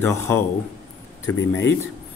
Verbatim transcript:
the hole to be made.